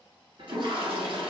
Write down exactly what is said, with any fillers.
(no speech)